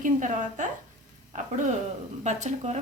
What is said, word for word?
ఉడికిన తర్వాత అప్పుడు బచ్చల కూర